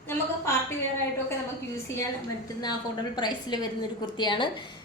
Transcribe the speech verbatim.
നമുക്ക് party wear ആയിട്ടൊക്കെ നമുക്ക് യൂസ് ചെയ്യാൻ പറ്റുന്ന അഫോർഡബിൾ പ്രൈസിൽ വരുന്നൊരു കുർത്തിയാണ്.